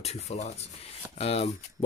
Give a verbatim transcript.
two full lots. Um,